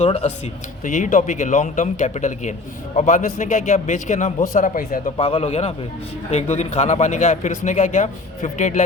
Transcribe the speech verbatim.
करोड़ अस्सी, तो यही टॉपिक है लॉन्ग टर्म कैपिटल गेन। और बाद में इसने क्या किया, बेच के ना बहुत सारा पैसा है तो पागल हो गया ना, फिर एक दो दिन खाना पानी का है, फिर उसने क्या किया अट्ठावन लाख